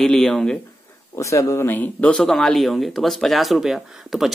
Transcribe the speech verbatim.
ही लिए होंगे, उससे ज्यादा तो नहीं, दो सौ कमा लिए होंगे, तो बस पचास रुपया तो